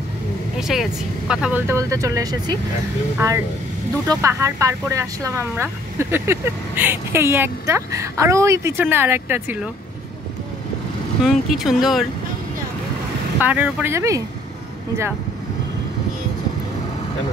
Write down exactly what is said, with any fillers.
এসে গেছি, কথা বলতে বলতে চলে এসেছি। আর দুটো পাহাড় পার করে আসলাম আমরা, এই একটা আর ওই পিছনে আর একটা ছিল। হুম, কি সুন্দর। পাহাড়ের উপরে যাবি? যা।